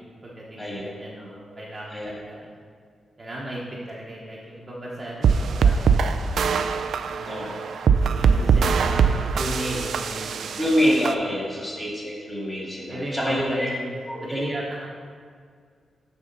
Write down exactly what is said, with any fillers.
Pagdating sa Ayun. ganyan 'no, kailangan Kaya talaga kailangan mahigpit talaga, eh, like yung ibang bansa Oo. through mail. Through mail, oo, yan sa States, eh, through mail sila. Pero yung Tsaka mga yung madali madali lang naman.